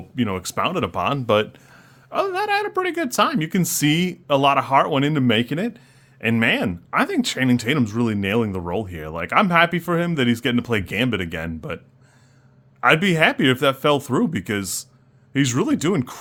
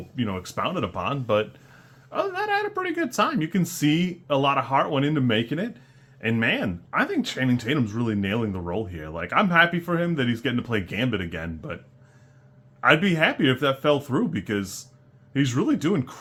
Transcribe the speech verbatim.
you know, expounded upon. But other than that, I had a pretty good time. You can see a lot of heart went into making it. And man, I think Channing Tatum's really nailing the role here. Like, I'm happy for him that he's getting to play Gambit again, but I'd be happier if that fell through because he's really doing